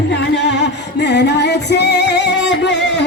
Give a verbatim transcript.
Nana, man, I say.